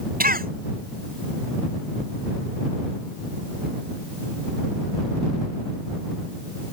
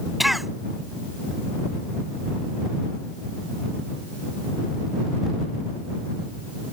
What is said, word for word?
(no speech)